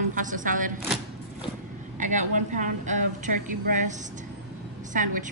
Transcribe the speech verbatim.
pasta salad. I got one pound of turkey breast sandwich